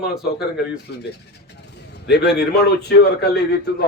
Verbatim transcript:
మనకు సౌకర్యం కలిగిస్తుంది. రేపు నిర్మాణం వచ్చే వరకల్లా ఏదైతుందో